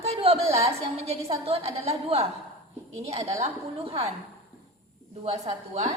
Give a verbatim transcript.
Angka dua belas yang menjadi satuan adalah dua. Ini adalah puluhan. Dua satuan